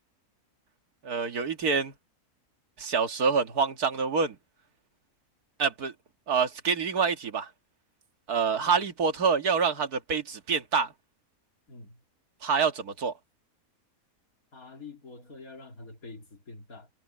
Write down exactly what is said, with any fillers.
呃，有一天，小蛇很慌张的问：“呃，不，呃，给你另外一题吧。呃，哈利波特要让他的杯子变大，嗯，他要怎么做？哈利波特要让他的杯子变大，